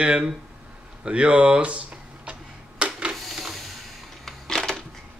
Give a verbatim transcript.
Adiós.